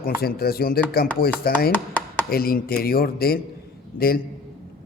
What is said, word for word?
La concentración del campo está en el interior del, del